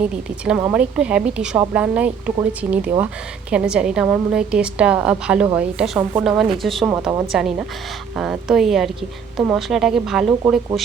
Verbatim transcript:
দিয়ে দিয়েছিলাম। আমার একটু হ্যাবিটই সব রান্নায় একটু করে চিনি দেওয়া, কেন জানি না, আমার মনে হয় টেস্টটা ভালো হয়। এটা সম্পূর্ণ আমার নিজস্ব মতামত, জানি না। তো এই আর কি। তো মশলাটাকে ভালো করে কষিয়ে